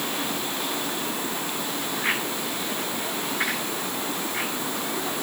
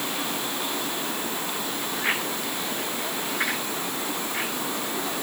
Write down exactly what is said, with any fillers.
(no speech)